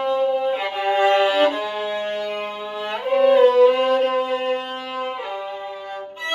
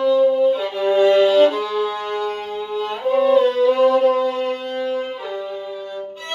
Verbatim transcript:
(no speech)